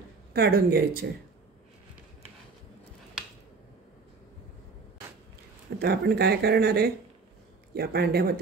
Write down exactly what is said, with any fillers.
काढून घ्यायचे। आता आपण काय करणार आहे, या पांड्यामध्ये